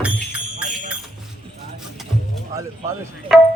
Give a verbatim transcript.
Balu Balu